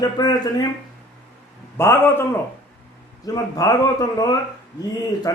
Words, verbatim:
చెప్పేతని భాగవతంలో శ్రీమద్ భాగవతంలో ఈ